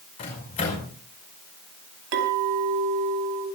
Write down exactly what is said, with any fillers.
(no speech)